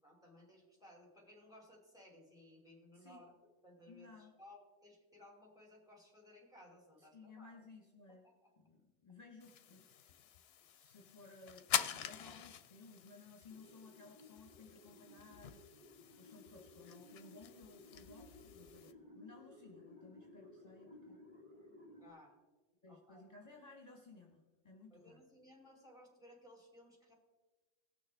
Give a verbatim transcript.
Não, também tens que gostar. Para quem não gosta de séries e vive no Sim, norte, tantas vezes não. chove, tens que ter alguma coisa que gostes de fazer em casa, senão estás Sim, é mais isso, é. Vejo, se for filmes, mas assim não sou aquela pessoa que tem que acompanhar os filmes todos. Quando é um filme bom, que eu gosto, não no cinema, também espero que saia, porque ah, vejo depois em casa. É raro ir ao cinema, é muito Mas raro. Eu no cinema só gosto de ver aqueles filmes que